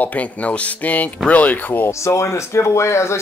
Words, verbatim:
All pink, no stink. Really cool. So in this giveaway, as I